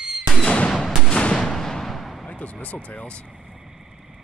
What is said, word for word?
I like those mistletoes.